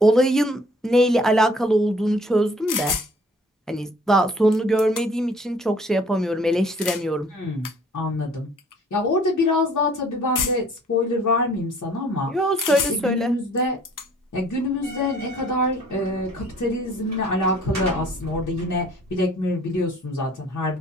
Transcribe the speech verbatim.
olayın neyle alakalı olduğunu çözdüm de hani daha sonunu görmediğim için çok şey yapamıyorum, eleştiremiyorum. Hmm, anladım. Ya orada biraz daha tabii ben de spoiler vermeyeyim sana ama Yo söyle işte söyle. günümüzde ya günümüzde ne kadar e, kapitalizmle alakalı aslında orada yine Black Mirror biliyorsun zaten her